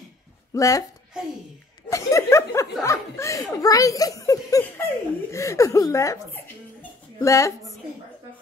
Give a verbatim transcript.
Left. Hey. Right. Hey. Left. Left.